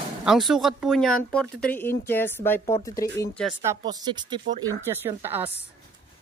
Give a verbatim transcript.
Ang sukat po niyan, forty-three inches by forty-three inches. Tapos sixty-four inches yung taas.